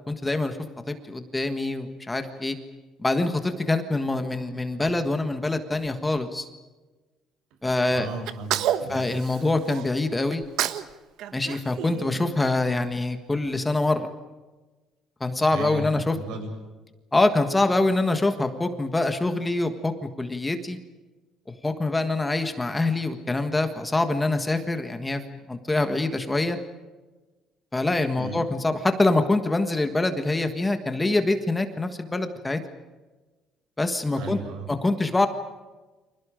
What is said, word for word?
كنت دايمًا أشوف خطيبتي قدّامي ومش عارف إيه، وبعدين خطيبتي كانت من م من من بلد وأنا من بلد تانية خالص. ف آه فهمتك. فالموضوع كان بعيد أوي ماشي، فكنت باشوفها يعني كل سَنة مرّة. كان صعب أوي إن أنا ياه! أشوفها. للدرجة دي! آه، كان صعب أوي إن أنا أشوفها بحُكم بقى شغلي وبحُكم كُلّيتي وبحُكم بقى إن أنا عايش مع أهلي والكلام ده، فصعب إن أنا أسافر، يعني هي في منطقة بعيدة شوية. فلأ، الموضوع كان صعب. حتى لمّا كنت بانزل البلد اللي هي فيها، كان ليّا بيت هناك في نفس البلد بتاعتها، بس ما كنت أيوه، آه. ما كنتش باع